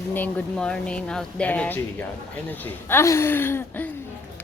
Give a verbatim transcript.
Good morning out there. Energy yan, energy.